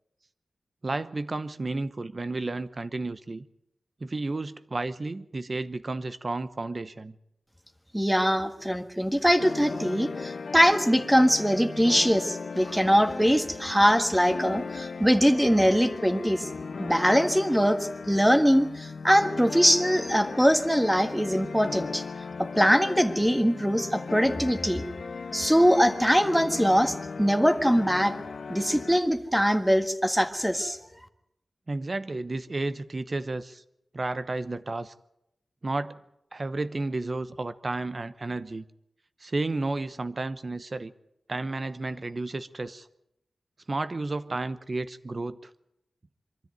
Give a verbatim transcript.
Life becomes meaningful when we learn continuously. If we used wisely, this age becomes a strong foundation. Yeah, from twenty-five to thirty, times becomes very precious. We cannot waste hours like uh, we did in early twenties. Balancing works, learning, and professional uh, personal life is important. Uh, planning the day improves uh, productivity. So, a time once lost never come back. Discipline with time builds a success. Exactly, this age teaches us prioritize the task. Not everything deserves our time and energy. Saying no is sometimes necessary. Time management reduces stress. Smart use of time creates growth.